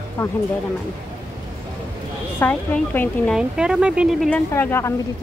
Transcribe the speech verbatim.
Pang hindi naman. Cycling, twenty-nine. Pero may binibilan talaga kami dito